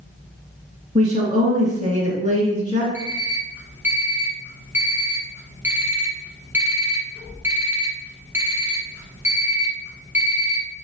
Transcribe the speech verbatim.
We shall only say that ladies just...